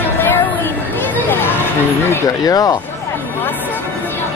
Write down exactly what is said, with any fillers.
There we need that. We need that, yeah.